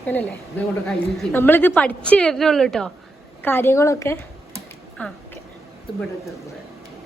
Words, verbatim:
അങ്ങനല്ലേ? നമ്മളിത് പഠിച്ചു വരുന്നുള്ളൂ കേട്ടോ കാര്യങ്ങളൊക്കെ. ആ ഓക്കെ.